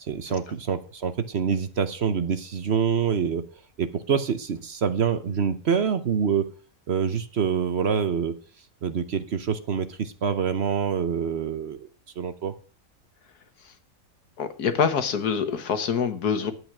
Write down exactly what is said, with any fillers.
C'est c'est en plus c'est en c'est en fait, c'est une hésitation de décision et heu et pour toi, c'est c'est ça vient d'une peur ou heu heu, juste, heu, voilà, heu heu, de quelque chose qu'on maîtrise pas vraiment, heu, selon toi? Oh, il y a pas force beso forcément besoin